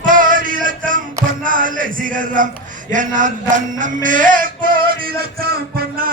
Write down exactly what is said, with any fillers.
கோடி லட்சம் பொன்னாலே சிகரம் என தன்னமே கோடி லட்சம் பொன்னா